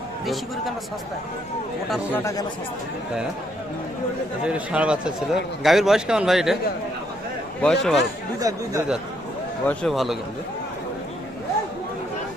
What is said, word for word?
দেশি গরু কেন সস্তায়, ওটা রোজাটা গেল সস্তা, তাই না? এটা ষাঁড় বাচ্চা ছিল। গাভীর বয়স কেমন ভাই? এটা বয়সও ভালো, দুই দাঁত, দুই দাঁত বয়সও ভালো কিন্তু।